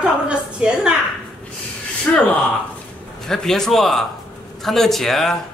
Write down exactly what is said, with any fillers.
找了个茄子呢。是吗？你还别说，他那个姐